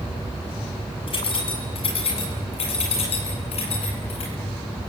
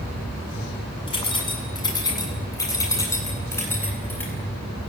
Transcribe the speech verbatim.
(no speech)